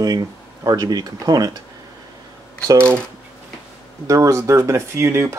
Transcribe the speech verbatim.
doing R G B component. So there was there's been a few new